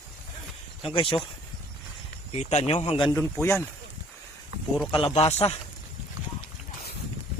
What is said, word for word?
Yan guys, oh. Kita nyo, hanggang dun po yan. Puro kalabasa.